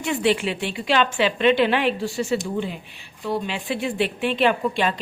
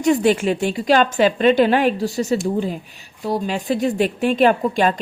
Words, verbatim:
messages देख लेते हैं, क्योंकि आप सेपरेट है ना, एक दूसरे से दूर हैं, तो मैसेजेस देखते हैं कि आपको क्या